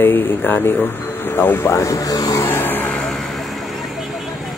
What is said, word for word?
Ay ingani oh, tao pa ano.